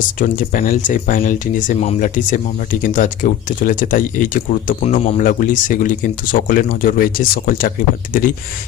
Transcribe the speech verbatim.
জন যে প্যানেল সেই প্যানেলটি নিয়ে সেই মামলাটি সেই মামলাটি কিন্তু আজকে উঠতে চলেছে। তাই এই যে গুরুত্বপূর্ণ মামলাগুলি সেগুলি কিন্তু সকলের নজর রয়েছে, সকল চাকরি প্রার্থীদেরই